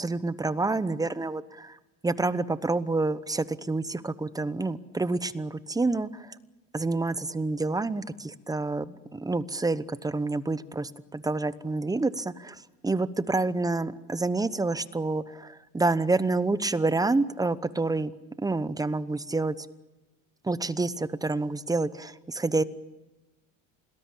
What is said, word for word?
абсолютно права. И, наверное, вот я правда попробую все-таки уйти в какую-то, ну, привычную рутину, заниматься своими делами, каких-то, ну, целей, которые у меня были, просто продолжать к ним двигаться. И вот ты правильно заметила, что, да, наверное, лучший вариант, э, который, ну, я могу сделать, лучшее действие, которое я могу сделать, исходя